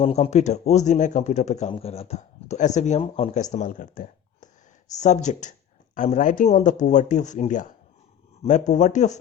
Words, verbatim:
On computer, उस दिन मैं कंप्यूटर पे काम कर रहा था, तो ऐसे भी हम ऑन का इस्तेमाल करते हैं। Subject, I am writing on the poverty of India, मैं पॉवर्टी ऑफ